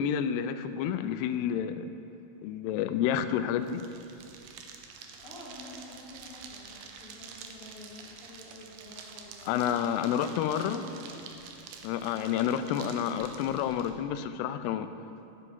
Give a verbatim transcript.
المينا اللي هناك في الجونه اللي فيه اليخت والحاجات دي؟ انا انا رحت مره، يعني انا رحت انا رحت مره او مرتين بس بصراحه كانوا